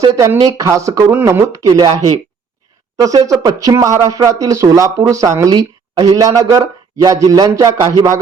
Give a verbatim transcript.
असे त्यांनी खास करून नमूद केले आहे। तसेच पश्चिम महाराष्ट्रातील सोलापूर, सांगली, अहिल्यानगर या जिल्ह्यांच्या काही भागात